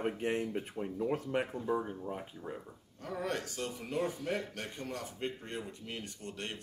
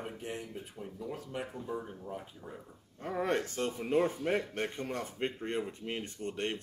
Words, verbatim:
a game between North Mecklenburg and Rocky River. All right, so for North Meck, they're coming off a victory over Community School Davidson